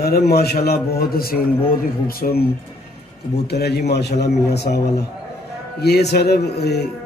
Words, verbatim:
यार माशाल्लाह बहुत हसीन बहुत ही खूबसूरत कबूतर है जी माशाल्लाह मियाँ साहब वाला। ये सर